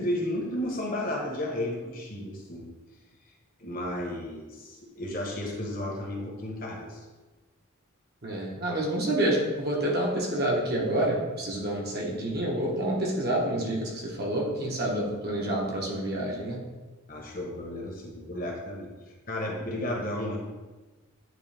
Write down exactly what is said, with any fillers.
vejo muita emoção barata, diarreia, coxinha, assim. Mas eu já achei as coisas lá também um pouquinho caras. É. Ah, mas vamos saber. Acho que eu vou até dar uma pesquisada aqui agora. Preciso dar uma saidinha. Eu vou dar uma pesquisada nas dicas que você falou. Quem sabe dá pra planejar uma próxima viagem, né? Achou, pelo menos assim, vou olhar aqui também. Cara, brigadão, mano.